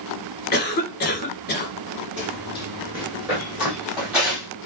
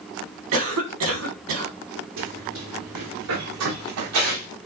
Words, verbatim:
(no speech)